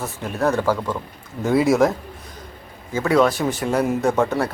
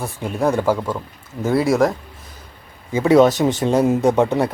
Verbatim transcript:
சொல்லி தான் அதில் பார்க்க போகிறோம். இந்த வீடியோவில் எப்படி வாஷிங் மிஷினில் இந்த பட்டனை